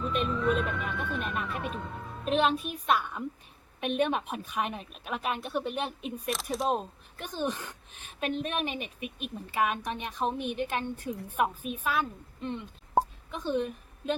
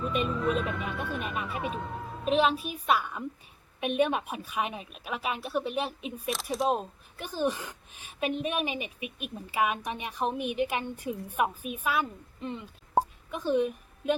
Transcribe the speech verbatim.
มูเตลูอะไรแบบนี้ก็คือแนะนำให้ไปดูเรื่องที่สามเป็นเรื่องแบบผ่อนคลายหน่อยละกันก็คือเป็นเรื่อง Inseparable ก็คือเป็นเรื่องใน Netflix อีกเหมือนกันตอนนี้เขามีด้วยกันถึงสองซีซั่นอืมก็คือเรื่อง